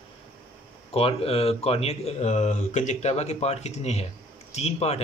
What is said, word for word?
Cornea conjunctiva के part कितने हैं? तीन पार्ट